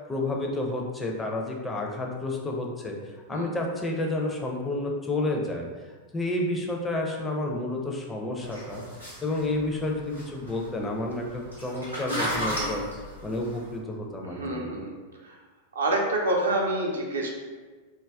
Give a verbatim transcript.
প্রভাবিত হচ্ছে, তারা যে একটু আঘাতগ্রস্ত হচ্ছে, আমি চাচ্ছি এটা যেন সম্পূর্ণ চলে যায়। তো এই বিষয়টাই আসলে আমার মূলত সমস্যাটা, এবং এই বিষয়ে যদি কিছু বলতেন আমার না একটা চমৎকার রকমের মানে উপকৃত হতাম আরকি। হুম, হুম। আরেকটা কথা আমি জিজ্ঞেস